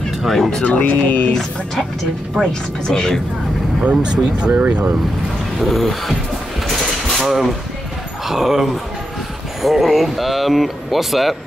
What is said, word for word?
Time to leave. This protective brace position. Home sweet dreary home. Ugh. Home. Home. Home. Um, what's that?